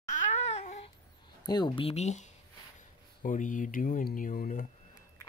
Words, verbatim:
Hey, baby. What are you doing, Yona?